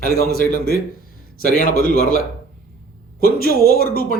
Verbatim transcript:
அதுக்கு அவங்க சைட்லேருந்து சரியான பதில் வரல. கொஞ்சம் ஓவர் டூ பண்ணி